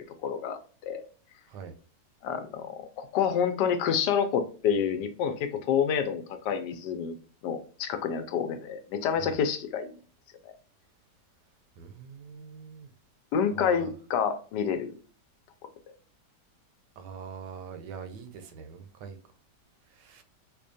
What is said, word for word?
いうところがあって、はい、あのここは本当に屈斜路湖っていう日本の結構透明度の高い湖の近くにある峠でめちゃめちゃ景色がいいんですよね。うーん、雲海が見れるところで。ああ、いや、いいですね、雲海か。